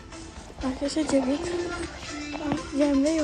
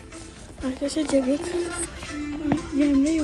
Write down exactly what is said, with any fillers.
Arkadaşlar Cevdet. Yanında yok.